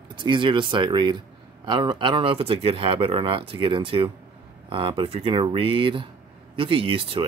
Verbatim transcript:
It's easier to sight read. I don't, I don't know if it's a good habit or not to get into, uh, but if you're going to read, you'll get used to it.